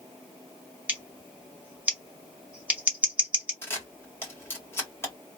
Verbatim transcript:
(no speech)